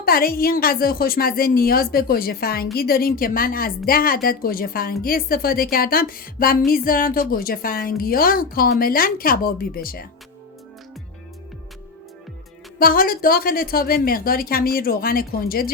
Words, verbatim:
برای این غذای خوشمزه نیاز به گوجه فرنگی داریم که من از ده عدد گوجه فرنگی استفاده کردم و میذارم تا گوجه فرنگی ها کاملا کبابی بشه. و حالا داخل تابه مقدار کمی روغن کنجد